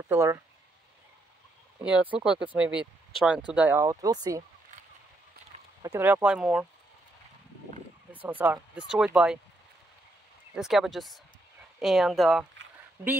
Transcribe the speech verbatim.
caterpillar. Yeah, it looks like it's maybe trying to die out. We'll see. I can reapply more. These ones are destroyed by these cabbages. And uh, bees.